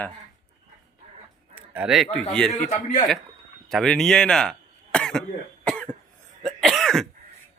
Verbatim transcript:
আরে একটু ইয়ের কি চাবি নিয়ে আয় না।